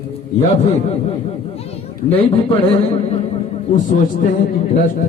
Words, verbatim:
या फिर नहीं भी पढ़े हैं वो सोचते हैं कि ट्रस्ट